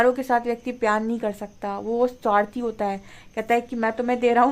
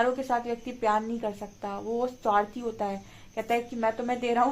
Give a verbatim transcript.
के साथ व्यक्ति प्यार नहीं कर सकता, वो स्वार्थी होता है, कहता है कि मैं तुम्हें दे रहा हूँ